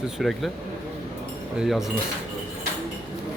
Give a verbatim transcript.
sürekli yazımız.